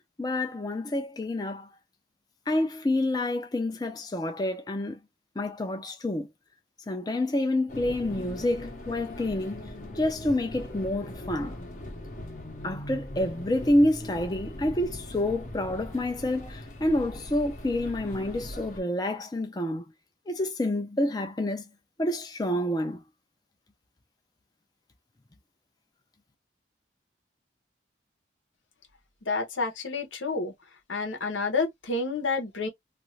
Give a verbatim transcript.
But once I clean up, I feel like things have sorted and my thoughts too. Sometimes I even play music while cleaning just to make it more fun. After everything is tidy, I feel so proud of myself and also feel my mind is so relaxed and calm. It's a simple happiness but a strong one. That's actually true. And another thing that brings